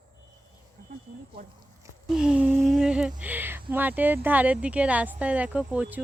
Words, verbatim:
মাঠের ধারের দিকে রাস্তায় দেখো প্রচুর